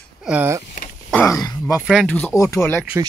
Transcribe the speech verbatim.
Uh, my friend who's an auto electrician